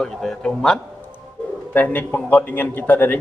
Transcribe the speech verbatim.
gitu ya teman, teknik pengkodingan kita dari